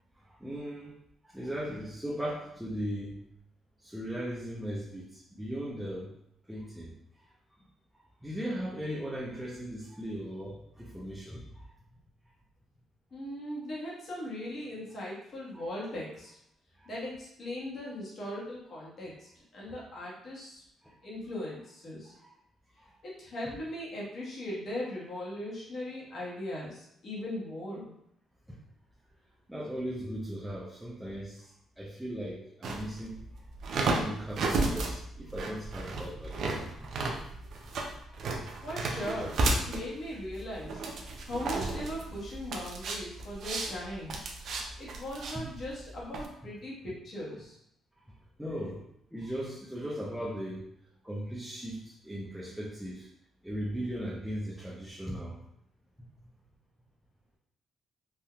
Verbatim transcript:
Mm, exactly. So back to the surrealism exhibit. Beyond the painting, did they have any other interesting display or information? Mm, they had some really insightful wall text that explained the historical context and the artist's influences. It helped me appreciate their revolutionary ideas even more. That's always good to have. Sometimes I feel like I'm missing characters if I don't have that background. For sure, it made me realize how much they were pushing boundaries for their time. It was not just about pretty pictures. No, it's just it was just about the complete shift in perspective, a rebellion against the traditional.